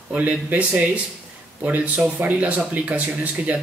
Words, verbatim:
O L E D V seis por el software y las aplicaciones que ya